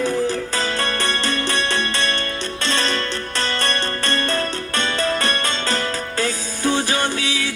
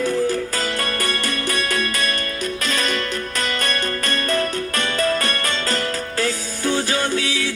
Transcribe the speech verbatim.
একটু যদি